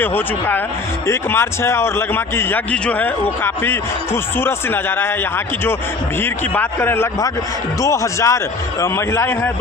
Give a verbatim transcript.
हो चुका है। एक मार्च है और लगमा की यज्ञ जो है वो काफ़ी खूबसूरत सी नज़ारा है। यहाँ की जो भीड़ की बात करें लगभग दो हज़ार महिलाएं हैं।